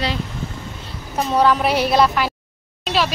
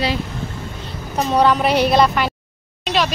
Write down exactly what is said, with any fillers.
तो मोर आमर हो गला फाइन